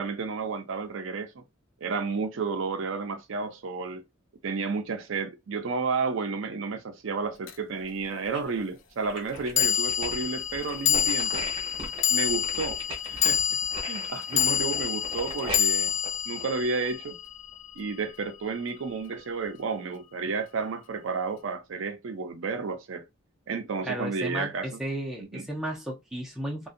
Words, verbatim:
realmente no me aguantaba el regreso. Era mucho dolor, era demasiado sol, tenía mucha sed. Yo tomaba agua y no me, y no me saciaba la sed que tenía. Era horrible. O sea, la primera experiencia que tuve fue horrible, pero al mismo tiempo me gustó. Al mismo tiempo me gustó porque nunca lo había hecho y despertó en mí como un deseo de, wow, me gustaría estar más preparado para hacer esto y volverlo a hacer. Entonces, claro, cuando ese, llegué a casa... Ese, ese masoquismo infantil